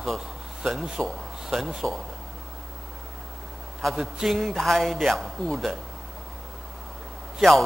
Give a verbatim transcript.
做绳索绳索的，它是经胎两部的教